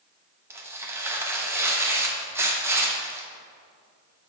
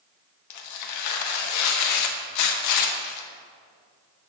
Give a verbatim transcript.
(no speech)